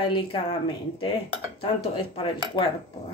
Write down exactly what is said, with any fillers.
delicadamente. Tanto es para el cuerpo.